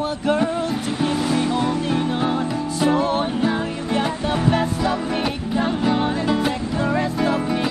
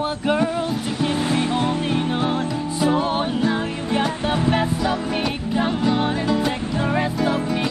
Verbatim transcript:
A girl to keep me holding on. So now you got the best of me. Come on and take the rest of me.